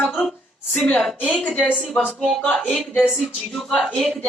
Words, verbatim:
group similar, एक जैसी वस्तुओं का, एक जैसी चीजों का, एक